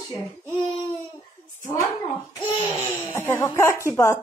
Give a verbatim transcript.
Stvarno? A kako kaki bat?